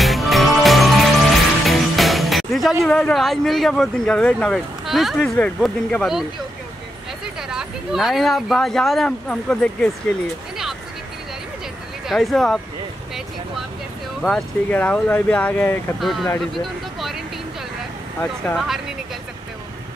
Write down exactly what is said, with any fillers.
ऋचा जी wait, आज मिल गया बहुत दिन का, वेट ना वेट, प्लीज प्लीज वेट, बहुत दिन के बाद मिल। ऐसे डरा के क्यों? नहीं आप बाहर जा रहे हैं, हम, हमको देख के इसके लिए। नहीं आपको देख के नहीं जा रही, मैं जनरली जा रही हूं। कैसे हो आप? मैं ठीक हूं, आप कैसे हो? बस ठीक है, राहुल भाई भी आ गए खतरों खिलाड़ी से। उनका क्वारंटाइन चल रहा है, अच्छा बाहर नहीं निकल सकते वो।